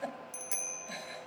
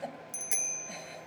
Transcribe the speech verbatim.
(no speech)